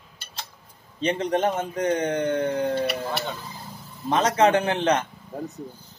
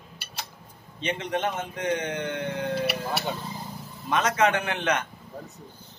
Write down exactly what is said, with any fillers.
எங்களுதெல்லாம் வந்து மலைக்காடுன்னு இல்லை,